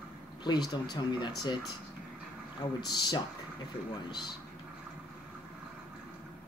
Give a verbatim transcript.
Please don't tell me that's it. I would suck if it was.